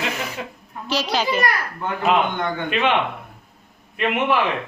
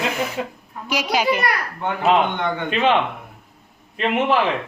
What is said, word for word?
के खा के हां शिवा के मुंह पावे